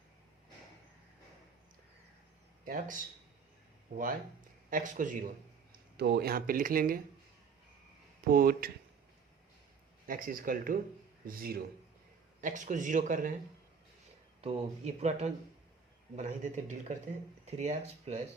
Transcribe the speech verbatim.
X Y, x को zero, तो यहाँ पे लिख लेंगे put x is equal to zero. X को ज़ीरो कर रहे हैं तो ये पूरा टर्म बना ही देते, डील करते हैं। Three x plus